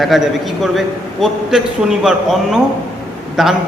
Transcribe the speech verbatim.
দেখা যাবে। কি করবে? প্রত্যেক শনিবার অন্ন দান